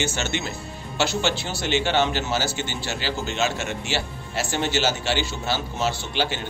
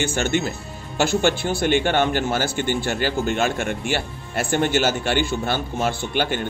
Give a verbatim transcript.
सर्दी में पशु पक्षियों से लेकर आम जनमानस की दिनचर्या को बिगाड़ कर रख दिया। ऐसे में जिलाधिकारी शुभ्रांत कुमार शुक्ला के